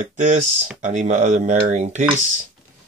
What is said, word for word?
like this. I need my other marrying piece.